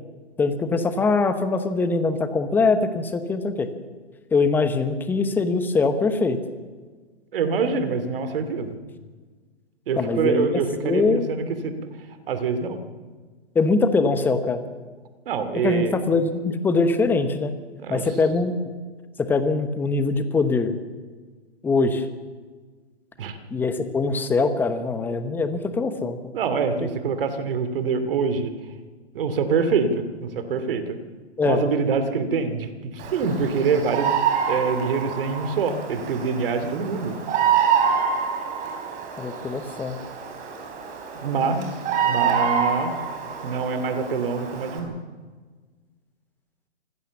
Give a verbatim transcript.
Tanto que o pessoal fala, ah, a formação dele ainda não está completa, que não sei o que, não sei o que. Eu imagino que seria o céu perfeito. Eu imagino, mas não é uma certeza. Eu, tá, ficaria, eu, eu ficaria pensando que esse, às vezes não. É muito apelão o céu, cara. Não, é que a gente está falando de poder diferente, né? Nossa. Mas você pega, um, você pega um, um nível de poder hoje, e aí você põe um céu, cara, não, é, é muita apelação. Não, é, tem que você colocasse um nível de poder hoje, um céu perfeito, um céu perfeito. É. As habilidades que ele tem, tipo, sim, porque ele é vários é, guerreiros em um só, ele tem o D N A de todo mundo. É apelação. Mas, mas não é mais apelão como a de mim.